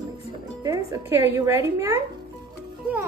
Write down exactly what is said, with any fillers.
Like so, like this. Okay, are you ready, Mian? Yeah.